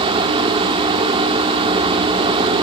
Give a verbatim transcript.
(no speech)